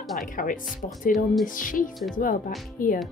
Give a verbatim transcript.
like how it's spotted on this sheet as well back here.